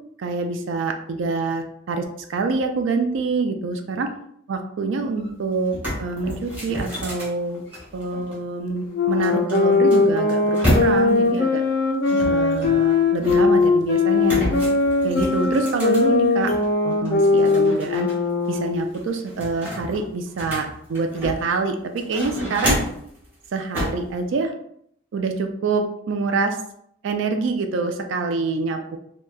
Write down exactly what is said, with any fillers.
kayak bisa tiga hari sekali aku ganti gitu. Sekarang waktunya untuk, eee, mencuci atau, mmm, menaruh ke laundry juga agak berkurang, jadi agak, eee, lebih lama dari biasanya, kayak gitu. Terus kalau dulu nih Kak, waktu masih ada mudaan, bisa nyapu tuh se eee, hari bisa dua, tiga kali, tapi kayaknya sekarang sehari aja udah cukup menguras energi gitu sekali nyapu.